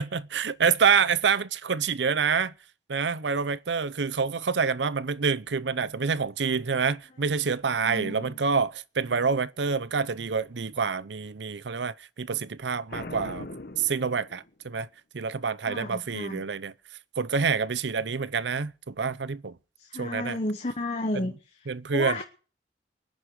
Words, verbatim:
แอสตราแอสตราเป็นคนฉีดเยอะนะนะไวรัลเวกเตอร์คือเขาก็เข้าใจกันว่ามันเป็นหนึ่งคือมันอาจจะไม่ใช่ของจีนใช่ไหมไม่ใช่เชื้อตายแล้วมันก็เป็นไวรัลเวกเตอร์มันก็อาจจะดีกว่าดีกว่ามีมีเขาเรียกว่ามีประสิทธิภาพมากกว่าซิโนแวคอะใช่ไหมที่รัฐบาลไทยได้มาฟรีหรืออะไรเนี่ยคนก็แห่กันไปฉีดอันนี้เหมือนกันนะถูกป่ะเท่าที่ผมใช่ช่วงนั้นน่ะใช่เพื่อนเพื่อนเพราะว่า